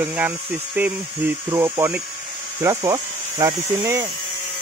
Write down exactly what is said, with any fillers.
dengan sistem hidroponik. Jelas bos? Nah di sini